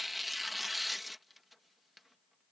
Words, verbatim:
(no speech)